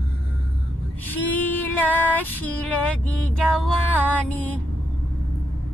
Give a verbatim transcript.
Sheila, Sheila di Jawani.